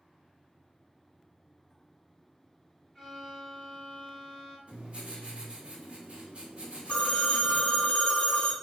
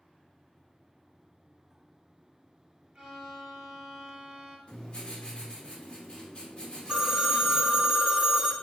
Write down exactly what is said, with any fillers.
(no speech)